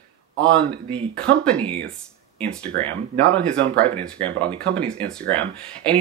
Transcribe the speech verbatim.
On the company's Instagram, not on his own private Instagram, but on the company's Instagram, and he